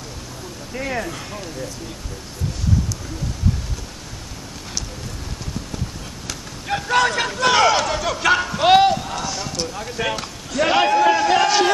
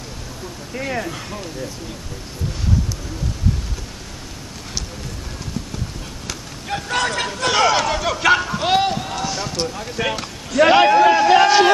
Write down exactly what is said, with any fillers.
ten. Just throw, just throw! Shot! Oh! Shot put. Knock it down. Yes!